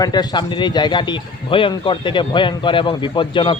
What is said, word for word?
পয়েন্টের সামনের এই জায়গাটি ভয়ঙ্কর থেকে ভয়ঙ্কর এবং বিপজ্জনক